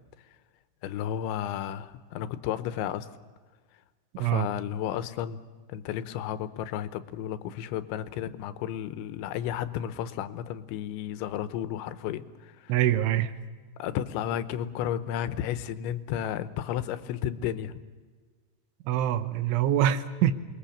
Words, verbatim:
اللي هو انا كنت واقف دفاع اصلا. اه. فاللي هو اصلا انت ليك صحابك بره هيطبلوا لك، وفي شويه بنات كده مع كل اي حد من الفصل عامه بيزغرطوا له حرفيا. ايوه ايوه. هتطلع بقى تجيب الكرة بدماغك، تحس ان انت انت خلاص قفلت الدنيا. اه اللي هو